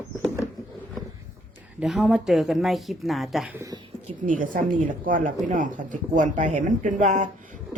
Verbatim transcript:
เดี๋ยวเฮามาเจอกันใหม่คลิปหน้าจ้ะคลิปนี้ก็ซ้ำนี่ละก่อนแล้วพี่น้องคันสิกวนไปให้มันจนว่า